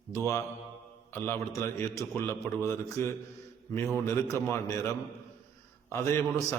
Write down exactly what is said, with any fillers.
துவா அல்லாஹ்விடத்தில் ஏற்றுக்கொள்ளப்படுவதற்கு மிகவும் நெருக்கமான நேரம். அதே போன்று